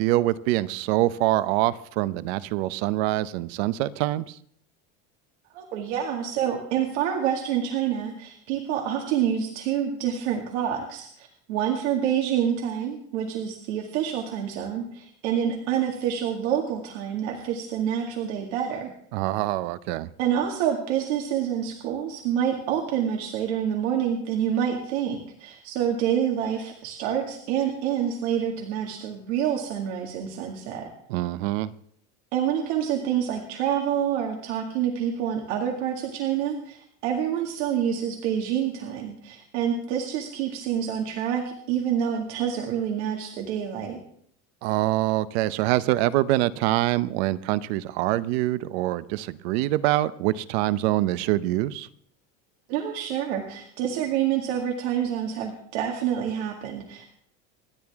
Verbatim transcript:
deal with being so far off from the natural sunrise and sunset times? Oh, yeah. So in far western China, people often use two different clocks. One for Beijing time, which is the official time zone, and an unofficial local time that fits the natural day better. Oh, okay. And also, businesses and schools might open much later in the morning than you might think. So daily life starts and ends later to match the real sunrise and sunset. Mm-hmm. And when it comes to things like travel or talking to people in other parts of China, everyone still uses Beijing time. And this just keeps things on track, even though it doesn't really match the daylight. Okay, so has there ever been a time when countries argued or disagreed about which time zone they should use? No, sure. Disagreements over time zones have definitely happened.